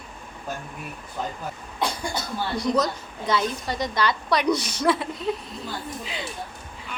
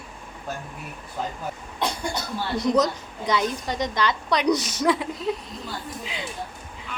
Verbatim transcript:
पण मी स्वाईप बोल गाईस माझा दात पडणार